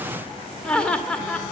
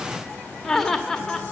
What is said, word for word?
(no speech)